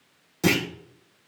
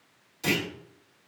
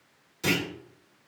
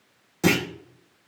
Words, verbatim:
(no speech)